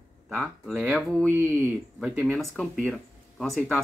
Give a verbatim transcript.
tá? Levo e vai ter menos campeira. Então aceitar